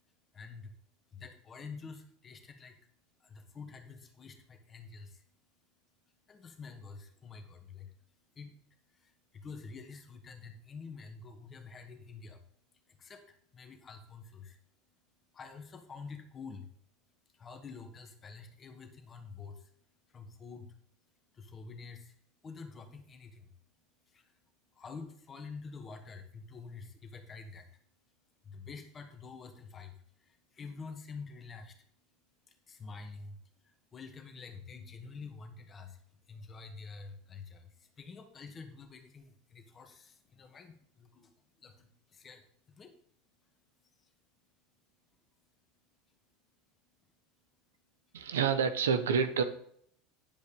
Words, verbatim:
And that orange juice tasted like the fruit had been squeezed by angels. And those mangoes, oh my god, like it it was really sweeter than any mango we have had in India, except maybe Alfonso's. I also found it cool how the locals balanced everything on boats, from food to souvenirs, without dropping anything. I would fall into the water in two minutes if I tried that. The best part though was the vibe. Everyone seemed relaxed, smiling, welcoming like they genuinely wanted us to enjoy their culture. Speaking of culture, do you have anything, any thoughts in your mind you would love to share with me? Yeah, that's a great